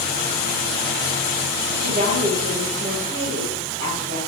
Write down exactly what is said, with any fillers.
Down is the